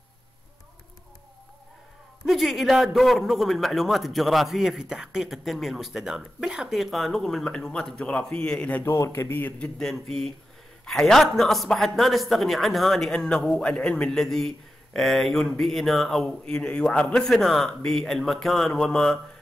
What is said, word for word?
نجي إلى دور نظم المعلومات الجغرافية في تحقيق التنمية المستدامة. بالحقيقة نظم المعلومات الجغرافية لها دور كبير جدا في حياتنا، أصبحت لا نستغني عنها، لأنه العلم الذي ينبئنا أو يعرفنا بالمكان وما